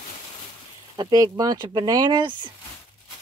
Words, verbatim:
a big bunch of bananas.